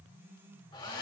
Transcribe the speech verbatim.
(no speech)